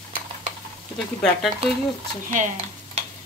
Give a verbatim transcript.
এটা কি ব্যাটার তৈরি হচ্ছে? হ্যাঁ।